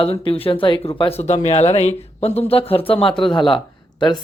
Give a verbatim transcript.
अजून ट्युशनचा एक रुपया सुद्धा मिळाला नाही, पण तुमचा खर्च मात्र झाला. तर